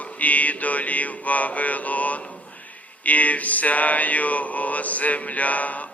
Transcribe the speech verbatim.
ідолів Вавилону, і вся його земля